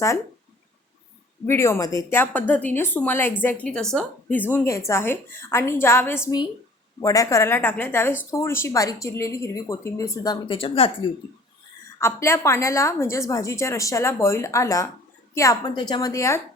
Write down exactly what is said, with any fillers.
असाल व्हिडिओमध्ये, त्या पद्धतीनेच तुम्हाला एक्झॅक्टली तसं भिजवून घ्यायचं आहे. आणि ज्यावेळेस मी वड्या करायला टाकल्या त्यावेळेस थोडीशी बारीक चिरलेली हिरवी कोथिंबीरसुद्धा मी त्याच्यात घातली होती. आपल्या पाण्याला म्हणजेच भाजीच्या रश्श्याला बॉईल आला की आपण त्याच्यामध्ये या